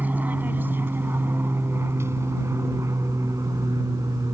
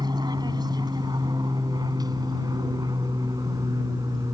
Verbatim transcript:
Like I just checked him out.